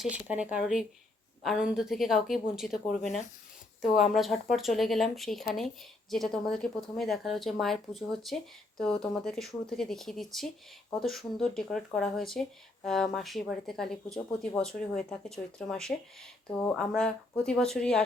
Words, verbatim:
সেখানে কারোরই আনন্দ থেকে কাউকেই বঞ্চিত করবে না। তো আমরা ঝটপট চলে গেলাম সেইখানে, যেটা তোমাদেরকে প্রথমে দেখালো যে মায়ের পুজো হচ্ছে। তো তোমাদেরকে শুরু থেকে দেখিয়ে দিচ্ছি কত সুন্দর ডেকোরেট করা হয়েছে মাসির বাড়িতে কালী পুজো। প্রতি বছরই হয়ে থাকে চৈত্র মাসে। তো আমরা প্রতি বছরই